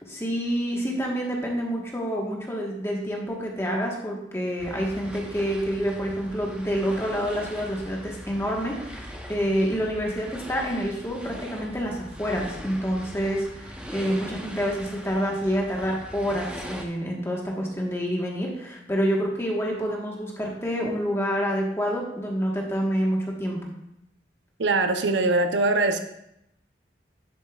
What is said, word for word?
Sí, sí, también depende mucho, mucho del, del tiempo que te hagas, porque hay gente que, que vive, por ejemplo, del otro lado de la ciudad. La ciudad es enorme, eh, y la universidad está en el sur, prácticamente en las afueras. Entonces, eh, mucha gente a veces se tarda, se llega a tardar horas en, en toda esta cuestión de ir y venir, pero yo creo que igual y podemos buscarte un lugar adecuado donde no te tome mucho tiempo. Claro, sí, no, de verdad te voy a agradecer